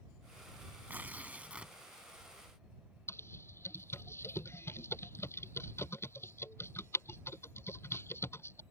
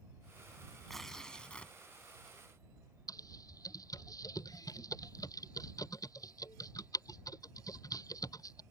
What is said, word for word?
(no speech)